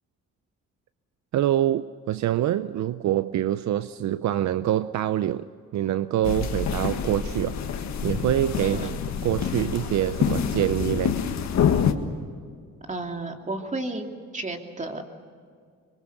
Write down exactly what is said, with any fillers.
Hello，我想问，如果比如说时光能够倒流，你能够回到过去哦，你会给过去一些什么建议嘞？呃，我会觉得。